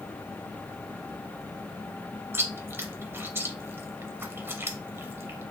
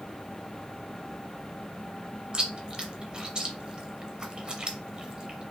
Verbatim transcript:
(no speech)